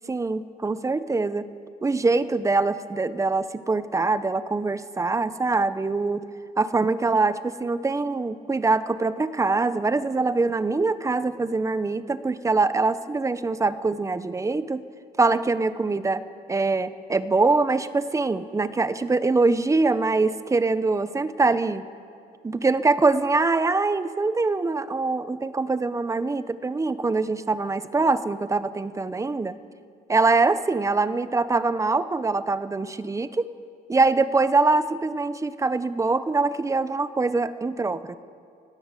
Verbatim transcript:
Sim, com certeza. O jeito dela, de- dela se portar, dela conversar, sabe? O, a forma que ela, tipo assim, não tem cuidado com a própria casa. Várias vezes ela veio na minha casa fazer marmita porque ela, ela simplesmente não sabe cozinhar direito. Fala que a minha comida é, é boa, mas, tipo assim, naquela, tipo, elogia, mas querendo sempre estar ali. Porque não quer cozinhar. Ai, ai, você não tem uma, um- não tem como fazer uma marmita pra mim? Quando a gente estava mais próximo, que eu estava tentando ainda. Ela era assim, ela me tratava mal quando ela estava dando chilique, e aí depois ela simplesmente ficava de boa quando ela queria alguma coisa em troca.